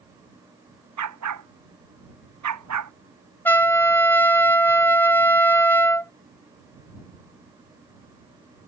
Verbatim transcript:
(no speech)